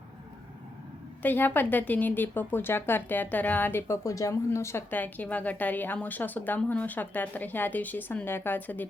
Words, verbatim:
तर ह्या पद्धतीने दीपपूजा करते. तर दीपपूजा म्हणू शकता किंवा गटारी अमावस्यासुद्धा म्हणू शकता. तर ह्या दिवशी संध्याकाळचं दीप